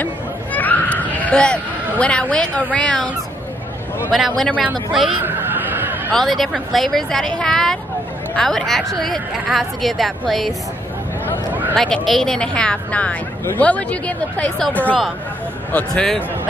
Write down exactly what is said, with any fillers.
But when I went around, when I went around the plate, all the different flavors that it had, I would actually have to give that place like an eight and a half, nine. What would you give the place overall? A ten.